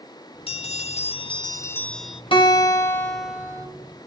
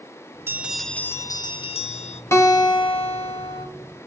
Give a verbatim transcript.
(no speech)